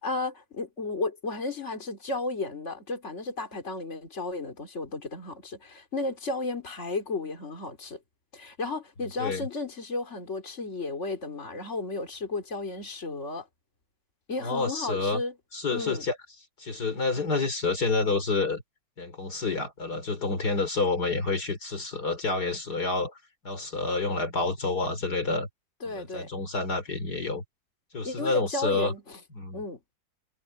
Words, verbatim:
呃，嗯，我我很喜欢吃椒盐的，就反正是大排档里面椒盐的东西，我都觉得很好吃。那个椒盐排骨也很好吃。然后你知道深对，圳其实有很多吃野味的嘛，然后我们有吃过椒盐蛇，也哦，很好蛇吃。嗯，是是这样，其实那些那些蛇现在都是人工饲养的了。就冬天的时候，我们也会去吃蛇，椒盐蛇要要蛇用来煲粥啊之类的。我们在对对，中山那边也有，就是那因为种蛇，椒盐，嗯，嗯。